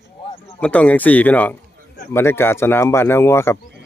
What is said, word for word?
มันต้องอย่างสี่พี่น้องบรรยากาศสนามบ้านนางัวครับ